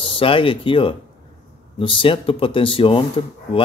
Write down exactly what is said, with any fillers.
sai aqui, ó, no centro do potenciômetro, vai